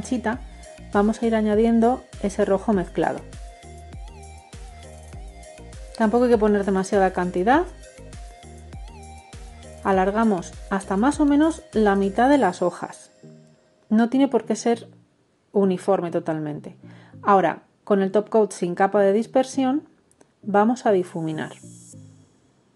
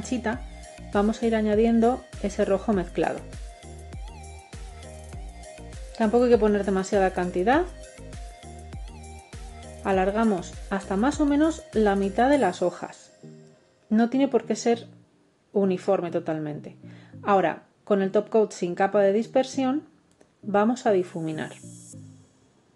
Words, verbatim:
manchita vamos a ir añadiendo ese rojo mezclado. Tampoco hay que poner demasiada cantidad. Alargamos hasta más o menos la mitad de las hojas. No tiene por qué ser uniforme totalmente. Ahora, con el top coat sin capa de dispersión, vamos a difuminar.